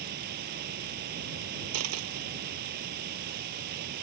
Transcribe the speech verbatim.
(no speech)